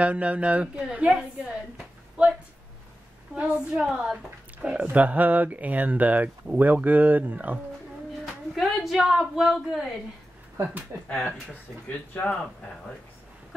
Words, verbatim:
No, no, no. Good, yes. Really good. What? Well yes. job. Uh, the hug and the well good. And, oh. Good job, well good. Uh, just a good job, Alex.